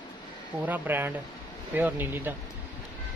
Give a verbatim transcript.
पूरा brand pure नीली दा